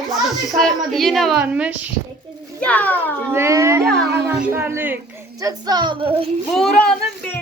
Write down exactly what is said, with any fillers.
Yine varmış. Ya. Ve ya anahtarlık. Çok sağ olun. Buğra'nın